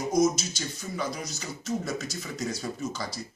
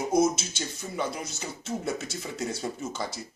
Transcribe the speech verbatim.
Oh Dieu, tu fumes la drogue jusqu'à tous les petits frères te respectent plus au quartier.